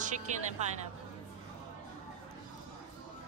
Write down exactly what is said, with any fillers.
chicken and pineapple.